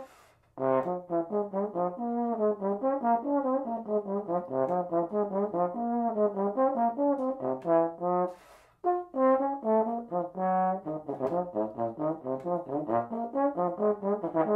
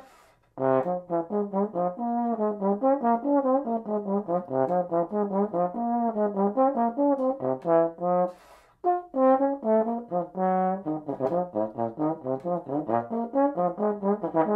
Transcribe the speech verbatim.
(no speech)